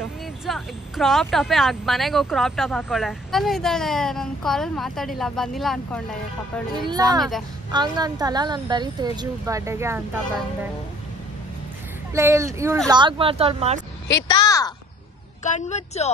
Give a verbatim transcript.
ನಿಜ ಕ್ರಾಪ್ ಟಾಪೇ ಆಗ ಮನೆಗೆ ಹೋಗಿ ಕ್ರಾಪ್ ಟಾಪ್ ಹಾಕೊಳ್ಳೆ ನಾನು ಇದ್ದಾಳೆ ನನ್ನ ಕಾಲಲ್ಲಿ ಮಾತಾಡಿಲ್ಲ ಬಂದಿಲ್ಲ ಅನ್ಕೊಂಡೆ ಇಲ್ಲ ಹಂಗಂತಲ್ಲ ನಾನು ಬರೀ ತೇಜು ಬರ್ಡೇಗೆ ಅಂತ ಬಂದೆ ಇವಳು ವ್ಲಾಗ್ ಮಾಡ್ತಾಳು ಮಾಡಿ ಇತ್ತಾ ಕಣ್ಮುಚ್ಚು